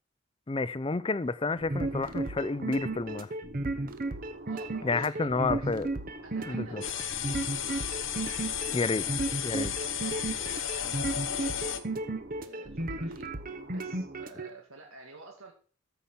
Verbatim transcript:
ماشي ممكن، بس انا شايف ان صلاح مش فرق كبير في المنافسه، يعني حاسس ان هو في بالظبط. يا ريت يا ريت. بس آه، فلا يعني هو اصلا